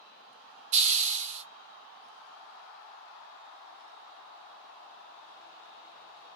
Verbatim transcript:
(no speech)